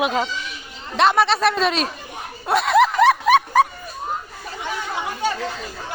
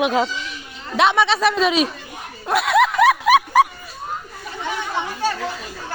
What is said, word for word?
আমার কাছে আমি ধরি